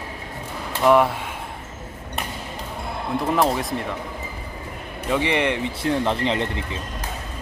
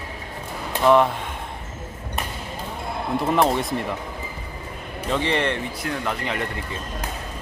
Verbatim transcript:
아, 운동 끝나고 오겠습니다. 여기에 위치는 나중에 알려드릴게요.